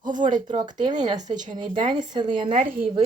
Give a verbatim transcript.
Говорить про активний насичений день, сили і енергії